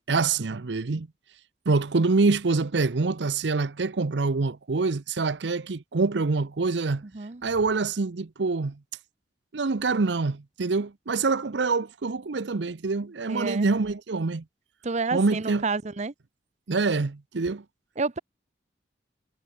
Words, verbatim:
É assim, ó, Vivi. Pronto, quando minha esposa pergunta se ela quer comprar alguma coisa, se ela quer que compre alguma coisa, Uhum. aí eu olho assim, tipo, não, não quero não, entendeu? Mas se ela comprar, é óbvio que eu vou comer também, entendeu? É mania de É, realmente homem. tu é assim Homem no tem, caso, né? é, entendeu? Eu